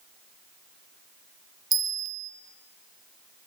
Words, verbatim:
(no speech)